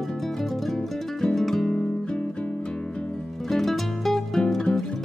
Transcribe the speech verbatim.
(no speech)